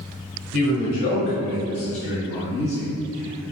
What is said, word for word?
Even the joke made his sister not easy.